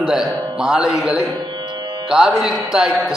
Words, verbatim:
இந்த மாலைகளை காவிரி தாய்க்கு